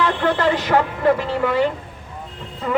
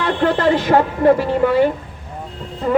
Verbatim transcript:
স্বপ্ন বিনিময়ে